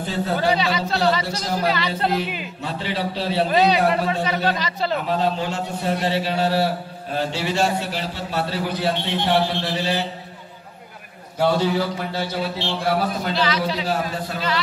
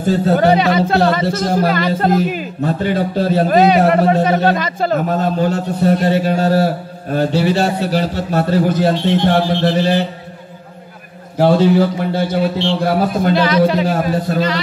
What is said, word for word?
अध्यक्ष माननीय श्री म्हात्रे डॉक्टर यांचे आगमन झालेले, आम्हाला मोलाचं सहकार्य करणार देवीदास गणपत म्हात्रे गुरुजी यांचे इथे आगमन झालेले आहे। गावदेवी युवक मंडळाच्या वतीने ग्रामस्थ मंडळाच्या वतीने आपल्या सर्व